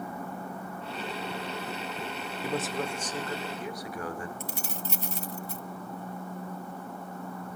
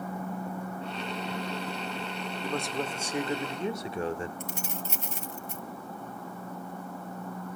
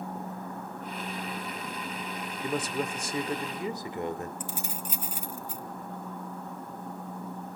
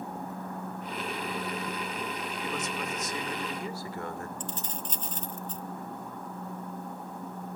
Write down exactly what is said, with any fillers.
You must have left the sea a good many years ago, then.